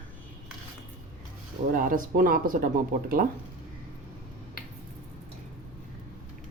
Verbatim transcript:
ஒரு அரை ஸ்பூன் ஆப்ப சோடா மாவு போட்டுக்கலாம்.